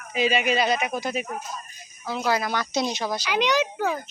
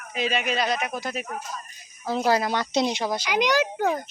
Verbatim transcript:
এই দেখে দাদাটা কোথা থেকে অন করে না, মারতে নেই সবার সামনে।